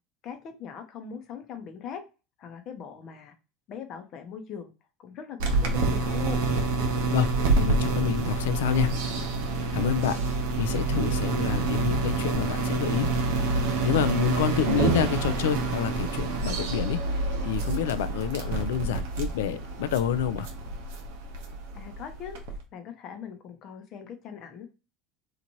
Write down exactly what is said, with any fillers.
Cá chép nhỏ không muốn sống trong biển rác, hoặc là cái bộ mà bé bảo vệ môi trường cũng rất là cần được quan tâm luôn. Vâng, thì cho các mình học xem sao nha. Cảm ơn bạn. Mình sẽ thử xem là đến những cái chuyện mà bạn sẽ gợi ý. Nếu mà muốn con tự nghĩ ra cái trò chơi hoặc là cái chuyện bảo vệ biển ấy, thì không biết là bạn có cái mẹo nào đơn giản giúp bé bắt đầu hơn không ạ? À có chứ, bạn có thể mình cùng con xem cái tranh ảnh